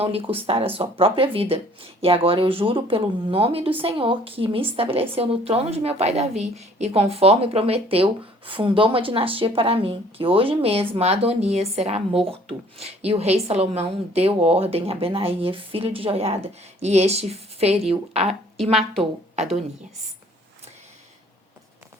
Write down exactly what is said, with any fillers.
lhe custar a sua própria vida. E agora eu juro pelo nome do Senhor, que me estabeleceu no trono de meu pai Davi, e conforme prometeu, fundou uma dinastia para mim, que hoje mesmo Adonias será morto. E o rei Salomão deu ordem a Benaia, filho de Joiada, e este feriu a, e matou Adonias.